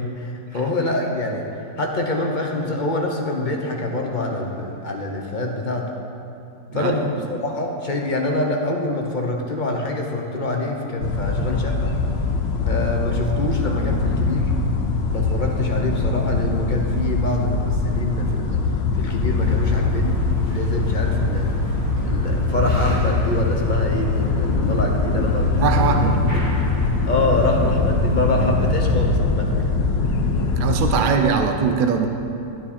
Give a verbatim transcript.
فهو لا يعني حتى كمان في اخر المسلسل هو نفسه كان بيضحك برضه على ال- على الافيهات بتاعته. فانا بصراحه شايف يعني انا أنا اول ما اتفرجت له على حاجه اتفرجت له عليه في- كان في اشغال شقه. آه ما شفتوش لما كان في الكبير، ما اتفرجتش عليه بصراحه لانه كان في بعض الممثلين في ال- في الكبير ما كانوش عاجبني، اللي زي مش عارف ال- ال- فرح احمد دي ولا اسمها ايه اللي طالعه جديد انا ما رحمة أحمد اه رحمه احمد دي ما ما حبيتهاش خالص. كان صوتها عالي على طول كده